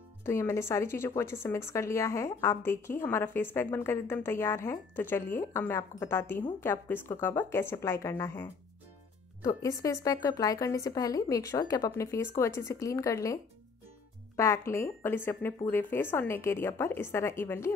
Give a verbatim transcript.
तो ये मैंने सारी चीज़ों को अच्छे से मिक्स कर लिया है। आप देखिए हमारा फेस पैक बनकर एकदम तैयार है। तो चलिए अब मैं आपको बताती हूँ कि आपको इसको कब कैसे अप्लाई करना है। तो इस फेस पैक को अप्लाई करने से पहले मेक श्योर कि आप अपने फेस को अच्छे से क्लीन कर लें। पैक लें और इसे अपने पूरे फेस और नेक एरिया पर इस तरह इवनली